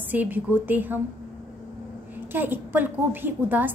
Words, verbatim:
से भिगोते हम, क्या एक पल को भी उदास